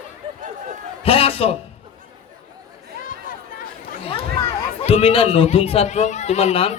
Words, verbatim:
হ্যাঁ আসো। তুমি না নতুন ছাত্র, তোমার নাম